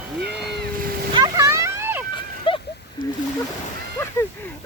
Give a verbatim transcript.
เย้เอาไทย